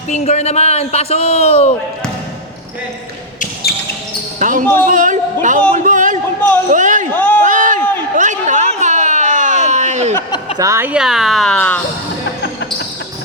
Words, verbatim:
Finger naman, pasok! Taong bulbul! Taong bulbul! Hoy! Hoy! Hoy! Takal! Sayang!